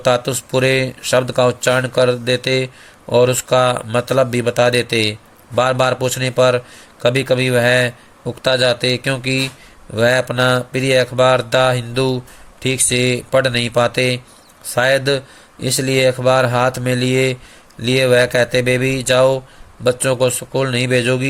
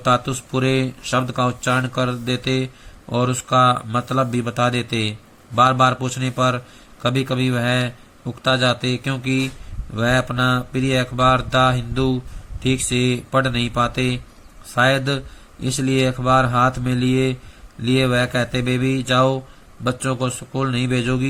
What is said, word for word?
तातुस पूरे शब्द का उच्चारण कर देते और उसका मतलब भी बता देते। बार बार पूछने पर कभी कभी वह उकता जाते, क्योंकि वह अपना प्रिय अखबार द हिंदू ठीक से पढ़ नहीं पाते। शायद इसलिए अखबार हाथ में लिए लिए वह कहते, बेबी जाओ, बच्चों को स्कूल नहीं भेजोगी।